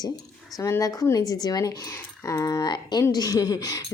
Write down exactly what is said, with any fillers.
ସେମାନେ খুব নেচেছে মানে এন্ট্রি